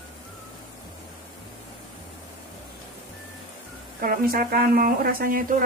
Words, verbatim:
Kalau misalkan mau rasanya itu